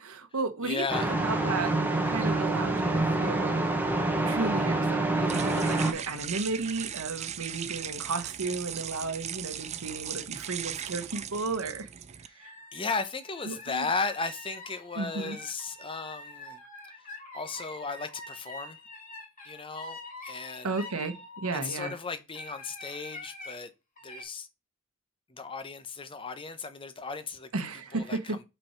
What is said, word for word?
Well, what do you think Yeah. about that kind of allowed you to feel truly yourself? Do you think it's, like, the anonymity of maybe being in costume and allowing, you know, just being able to be free to scare people or Yeah, I think it was that. I think it Mhm. was, um, also I like to perform, you know, and Okay. Yeah, it's sort yeah. of like being on stage, but there's the audience there's no audience. I mean, there's the audience is, like, the people that come